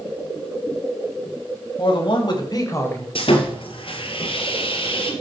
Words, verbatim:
Or the one with the peacock.